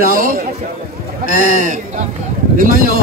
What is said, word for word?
Now, eh,